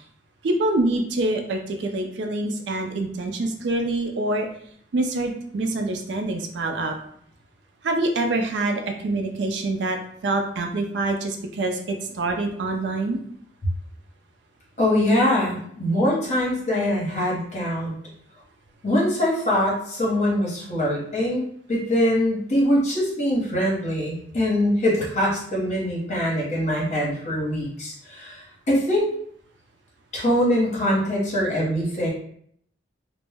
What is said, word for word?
People need to articulate feelings and intentions clearly, or misheard misunderstandings pile up. Have you ever had a communication that felt amplified just because it started online? Oh, yeah, more times than I had count. Once I thought someone was flirting, but then they were just being friendly, and it caused a mini panic in my head for weeks. I think tone and context are everything.